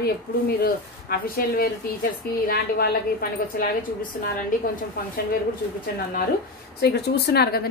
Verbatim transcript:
ఎప్పుడు మీరు official wear teachers కి ఇలాంటి వాళ్ళకి పనికొచ్చేలాగే చూపిస్తున్నారండి, కొంచెం ఫంక్షన్ వేర్ కూడా చూపించండి అన్నారు. సో ఇక్కడ చూస్తున్నారు కదా